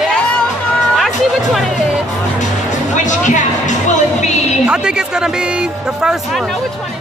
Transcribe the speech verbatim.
I see which one it is. Which cap will it be? I think it's gonna be the first one. I know which one it is.